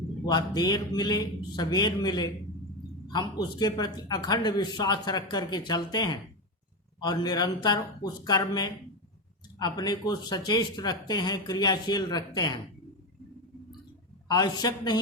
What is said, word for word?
वह देर मिले सवेर मिले, हम उसके प्रति अखंड विश्वास रख कर के चलते हैं और निरंतर उस कर्म में अपने को सचेष्ट रखते हैं, क्रियाशील रखते हैं। आवश्यक नहीं